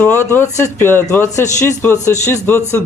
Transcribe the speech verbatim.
двадцять п'ять, двадцять шість, двадцять шість, двадцять